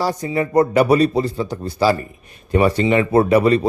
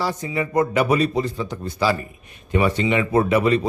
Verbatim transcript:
Singanpor Dabholi police મથક વિસ્તારની, જેમાં સિંગણપોર ડભોલી